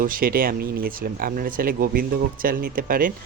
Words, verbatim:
তো সেটাই আমি নিয়েছিলাম। আপনারা চাইলে গোবিন্দভোগ চাল নিতে পারেন